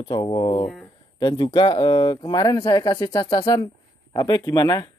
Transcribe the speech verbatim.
cowok. Iya. Dan juga eh, kemarin saya kasih cas-casan H P gimana?